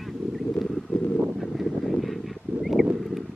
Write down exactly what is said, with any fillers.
(no speech)